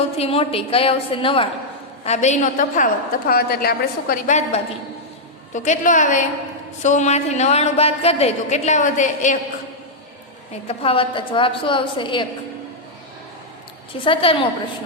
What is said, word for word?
સૌથી મોટી કઈ આવશે નવ્વાણું। આ બેયનો તફાવત તફાવત એટલે આપણે શું કરી બાદબાકી, તો કેટલો આવે સો માંથી નવ્વાણું બાદ કરી દઈએ તો કેટલા વધે એક, તફાવત જવાબ શું આવશે એક। સત્તરમો પ્રશ્ન,